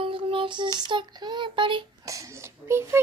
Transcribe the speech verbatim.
Max is stuck. Come here, buddy. Be free.